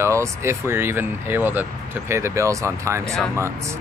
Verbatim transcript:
bills if we were even able to, to pay the bills on time yeah. some months.